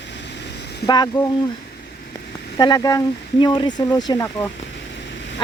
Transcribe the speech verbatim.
bagong talagang new resolution ako.